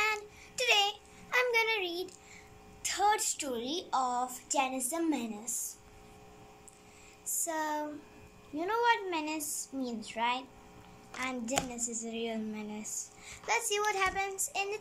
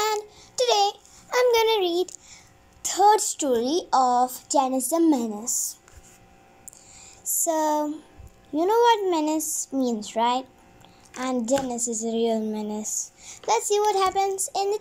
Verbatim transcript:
and today I'm going to read third story of Janice the Menace. So, you know what menace means, right? And Janice is a real menace. Let's see what happens in the